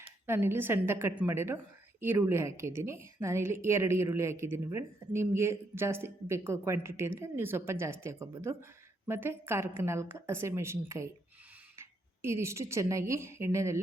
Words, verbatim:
ನಾನಿಲ್ಲಿ ಸಣ್ಣದಾಗಿ ಕಟ್ ಮಾಡಿರೋ ಈರುಳ್ಳಿ ಹಾಕಿದ್ದೀನಿ. ನಾನಿಲ್ಲಿ ಎರಡು ಈರುಳ್ಳಿ ಹಾಕಿದ್ದೀನಿ ಫ್ರೆಂಡ್ಸ್. ನಿಮಗೆ ಜಾಸ್ತಿ ಬೇಕು ಕ್ವಾಂಟಿಟಿ ಅಂದರೆ ನೀವು ಸ್ವಲ್ಪ ಜಾಸ್ತಿ ಹಾಕೋಬೋದು. ಮತ್ತು ಖಾರಕ್ಕೆ ನಾಲ್ಕು ಹಸಿಮೆಣಸಿನ್ಕಾಯಿ. ಇದಿಷ್ಟು ಚೆನ್ನಾಗಿ ಎಣ್ಣೆಯಲ್ಲಿ